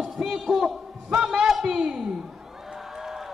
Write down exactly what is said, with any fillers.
cinco, FAMEB.